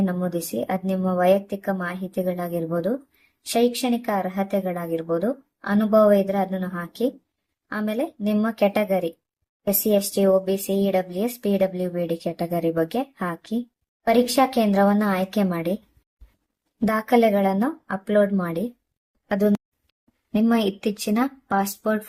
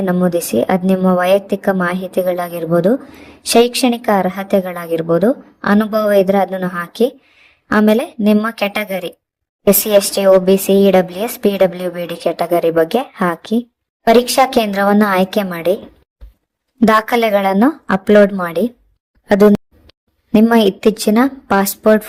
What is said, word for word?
ನಮೂದಿಸಿ. ಅದು ನಿಮ್ಮ ವೈಯಕ್ತಿಕ ಮಾಹಿತಿಗಳಾಗಿರ್ಬೋದು, ಶೈಕ್ಷಣಿಕ ಅರ್ಹತೆಗಳಾಗಿರ್ಬೋದು, ಅನುಭವ ಇದ್ರೆ ಅದನ್ನು ಹಾಕಿ. ಆಮೇಲೆ ನಿಮ್ಮ category S C S T, O B C, E W S, P W B D category ಬಗ್ಗೆ ಹಾಕಿ. ಪರೀಕ್ಷಾ ಕೇಂದ್ರವನ್ನು ಆಯ್ಕೆ ಮಾಡಿ ದಾಖಲೆಗಳನ್ನು ಅಪ್ಲೋಡ್ ಮಾಡಿ. ಅದು ನಿಮ್ಮ ಇತ್ತೀಚಿನ ಪಾಸ್ಪೋರ್ಟ್